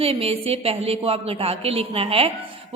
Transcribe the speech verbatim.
में से पहले को आप घटा के लिखना है।